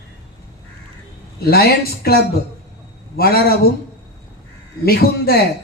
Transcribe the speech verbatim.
Lions club வளரவும் மிகுந்த